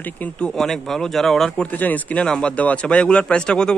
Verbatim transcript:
কিন্তু অনেক ভালো, যারা অর্ডার করতে চান স্ক্রিনে নাম্বার দেওয়া আছে। ভাই এগুলার প্রাইসটা কত?